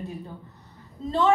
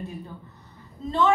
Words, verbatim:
দিল।